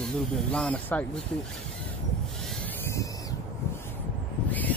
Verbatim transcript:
A little bit of line of sight with it.